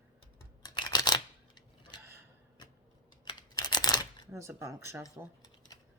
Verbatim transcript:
That was a bunk shuffle.